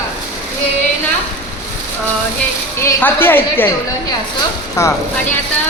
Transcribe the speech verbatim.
हे ना हे हाती आहेत ते ठेवलं हे असं. आणि आता